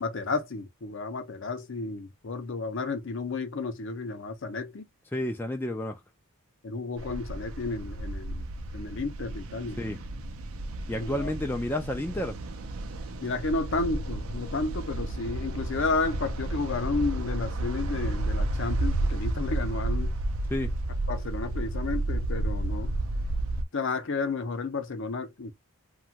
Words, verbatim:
Materazzi, jugaba Materazzi en Córdoba, un argentino muy conocido que se llamaba Zanetti. Sí, Zanetti lo conozco. Él jugó con Zanetti en el, en el, en el Inter de Italia. Sí. ¿Y actualmente lo mirás al Inter? Mira que no tanto, no tanto, pero sí, inclusive era el partido que jugaron de las series de, de la Champions, que el Inter le ganó al sí. a Barcelona precisamente, pero no, nada que ver, mejor el Barcelona